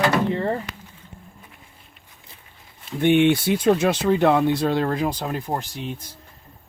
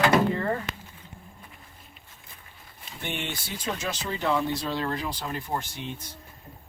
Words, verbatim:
here. The seats are just redone. These are the original seventy-four seats.